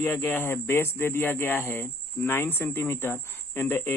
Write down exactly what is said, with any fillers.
दिया गया है, बेस दे दिया गया है नाइन सेंटीमीटर एंड